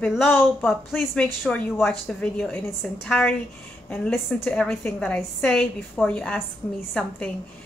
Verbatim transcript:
below, but please make sure you watch the video in its entirety and listen to everything that I say before you ask me something